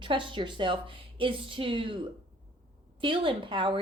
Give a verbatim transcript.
trust yourself is to feel empowered